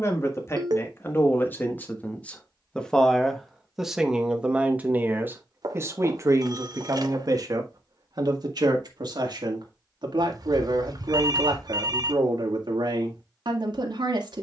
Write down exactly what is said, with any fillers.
Remembered the picnic and all its incidents, the fire, the singing of the mountaineers, his sweet dreams of becoming a bishop, and of the church procession. The Black River had grown blacker and broader with the rain. "I've them put in harness to